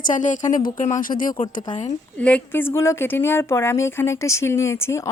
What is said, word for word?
চাইলে এখানে বুকের মাংস দিয়েও করতে পারেন। লেগ পিসগুলো কেটে নেওয়ার পর আমি এখানে একটা শিল নিয়েছি।